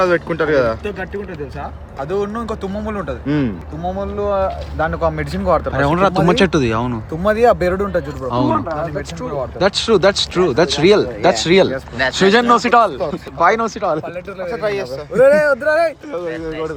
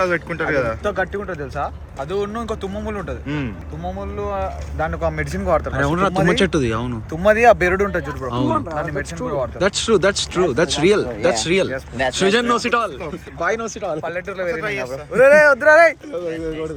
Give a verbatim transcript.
పెట్టుకుంటారు కదా, ఎంత గట్టిగా ఉంటుంది తెలుసా. అది ఉన్న ఇంకో తుమ్మ ముళ్ళు ఉంటుంది, తుమ్మ ముళ్ళు దాన్ని ఒక మెడిసిన్ వాడతారు. తుమ్మ చెట్టుది, అవును తుమ్మది ఆ బెరడు ఉంటుంది చూడు, దాన్ని మెడిసిన్ కూడా వాడతారు. That's true, that's true, that's real, that's real. Srujan knows it all, boy knows it all. పల్లెటూరులో